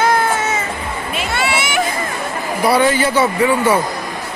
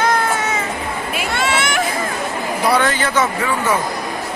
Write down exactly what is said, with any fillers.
ধরে ইয়ে দাও, বেলুন দাও।